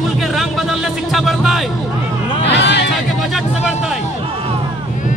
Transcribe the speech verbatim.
School के रंग बदलने शिक्षा बढ़ता है, शिक्षा के बजट से बढ़ता है।